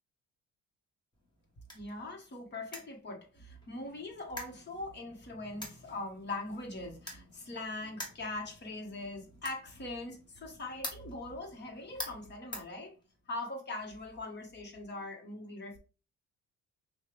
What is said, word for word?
Yeah, so perfectly put. Movies also influence um, languages, slang, catchphrases, accents. Society borrows heavily from cinema, right? Half of casual conversations are movie